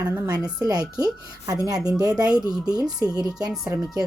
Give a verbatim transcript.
ആണെന്ന് മനസ്സിലാക്കി അതിനെ അതിൻ്റേതായ രീതിയിൽ സ്വീകരിക്കാൻ ശ്രമിക്കുക.